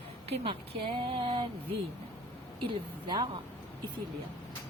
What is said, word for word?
Qui marquait vie, il va, ici.